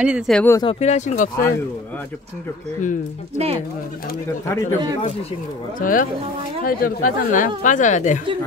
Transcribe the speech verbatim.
많이 드세요. 뭐 더 필요하신 거 없어요? 아유, 아주 풍족해. 음, 네. 다리 좀 빠지신 것 같아요. 저요? 살이 좀 빠졌나요? 빠져야 돼요.